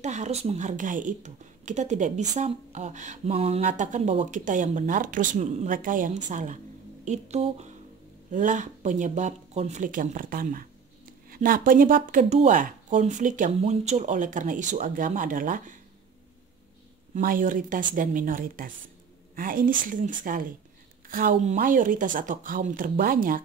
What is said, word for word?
Kita harus menghargai itu. Kita tidak bisa uh, mengatakan bahwa kita yang benar terus mereka yang salah. Itulah penyebab konflik yang pertama. Nah, penyebab kedua konflik yang muncul oleh karena isu agama adalah mayoritas dan minoritas. Nah, ini sering sekali. Kaum mayoritas atau kaum terbanyak